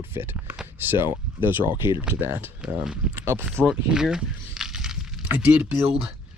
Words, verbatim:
fit. So those are all catered to that. Um, up front here, I did build